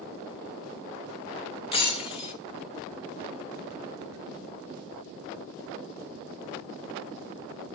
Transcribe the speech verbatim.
(no speech)